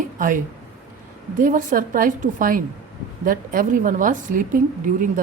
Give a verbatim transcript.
eye. They were surprised to find that everyone was sleeping during the